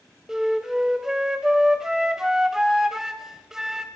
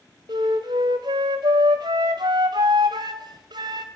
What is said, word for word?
(no speech)